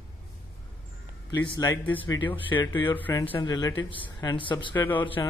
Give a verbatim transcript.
Please like this video, share to your friends and relatives, and subscribe our channel.